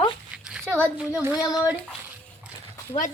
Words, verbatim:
શું વાત બોલે હું એમાં વળી વાત